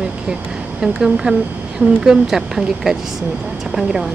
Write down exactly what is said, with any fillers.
이렇게 현금, 판, 현금 자판기까지 있습니다. 자판기라고